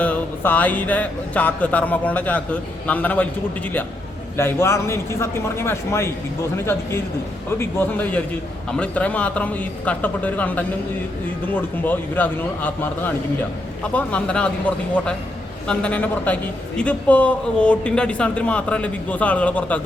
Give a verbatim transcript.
സായിയുടെ ചാക്ക് തെർമോക്കോളിൻ്റെ ചാക്ക് നന്ദനെ വലിച്ചു പൊട്ടിച്ചില്ല. ലൈവ് ആണെന്ന് എനിക്ക് സത്യം പറഞ്ഞ വിഷമമായി. ബിഗ് ബോസിനെ ചതിക്കരുത്. അപ്പോൾ ബിഗ് ബോസ് എന്താ വിചാരിച്ച് നമ്മൾ ഇത്രയും മാത്രം ഈ കഷ്ടപ്പെട്ട ഒരു കണ്ടന്റും ഇതും കൊടുക്കുമ്പോൾ ഇവർ അതിന് ആത്മാർത്ഥത കാണിക്കുന്നില്ല. അപ്പോൾ നന്ദന ആദ്യം പുറത്തേക്ക് പോട്ടെ, നന്ദനെ പുറത്താക്കി. ഇതിപ്പോൾ വോട്ടിൻ്റെ അടിസ്ഥാനത്തിൽ മാത്രമല്ല ബിഗ് ബോസ് ആളുകളെ പുറത്താക്കുക.